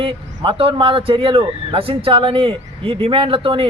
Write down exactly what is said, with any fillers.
మతోన్మాద చర్యలు నశించాలని ఈ డిమాండ్లతోని